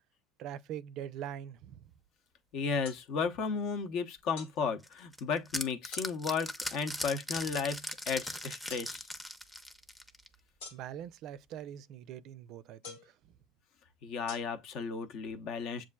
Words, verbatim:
traffic, deadline. Yes, work from home gives comfort, but mixing work and personal life adds stress. Balanced lifestyle is needed in both, I think. Yeah, yeah, absolutely. Balanced